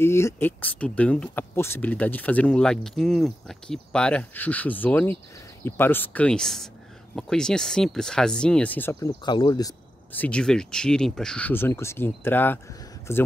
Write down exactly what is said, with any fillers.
E estudando a possibilidade de fazer um laguinho aqui para chuchuzone e para os cães. Uma coisinha simples, rasinha, assim, só para no calor eles se divertirem, para chuchuzone conseguir entrar, fazer